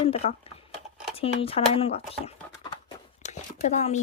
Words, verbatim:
밴드가 제일 잘 알는 것 같아요. 그 다음 이